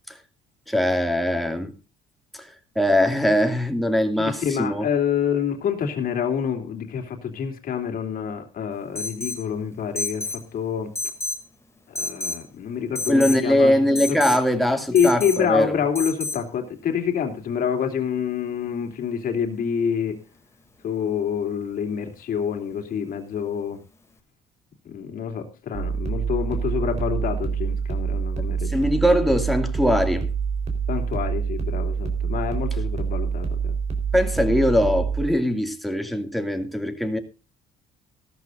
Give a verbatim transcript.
Cioè, eh, non è il Eh sì, ma massimo. eh, conta ce n'era uno di- che ha fatto James Cameron, eh, ridicolo mi pare, che ha fatto, eh, non mi ricordo come Quello si nelle, chiama. nelle Sott- cave da Sì, sì, sott'acqua, bravo, vero? bravo, quello sott'acqua. Te- Terrificante, sembrava quasi un film di serie B sulle immersioni, così, mezzo, mm, non lo so, strano, molto, molto sopravvalutato James Cameron come Se mi regista. ricordo, Sanctuary. Santuari, sì, bravo, esatto, ma è molto sopravvalutato, cazzo. Pensa che io l'ho pure rivisto recentemente perché mi